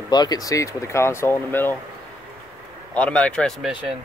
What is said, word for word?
Bucket seats with a console in the middle. Automatic transmission.